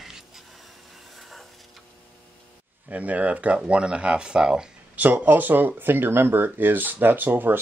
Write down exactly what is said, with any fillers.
And there I've got one and a half thou. So also thing to remember is that's over a